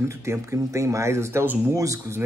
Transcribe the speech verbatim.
muito tempo que não tem mais, até os músicos, né?